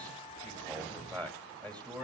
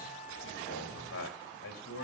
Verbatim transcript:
Hold it back. Nice door.